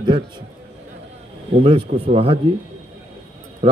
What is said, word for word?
अध्यक्ष उमेश कुशवाहा जी,